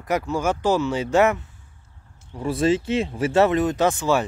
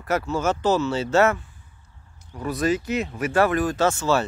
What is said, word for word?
как многотонные, да, грузовики выдавливают асфальт.